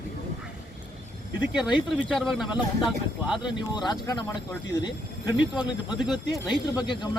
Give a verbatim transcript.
ಇದಕ್ಕೆ ರೈತರ ವಿಚಾರವಾಗಿ ನಾವೆಲ್ಲ ಒಂದಾಗಬೇಕು. ಆದರೆ ನೀವು ರಾಜಕಾರಣ ಮಾಡಕ್ಕೆ ಹೊರಟಿದ್ದೀರಿ. ಖಂಡಿತವಾಗ್ಲೂ ಇದು ಬದಿಗೊತ್ತಿ ರೈತರ ಬಗ್ಗೆ ಗಮನ